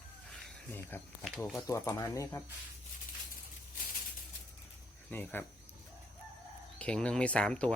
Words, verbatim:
นี่ครับปลาทูก็ตัวประมาณนี้ครับนี่ครับเข่งหนึ่งมีสามตัว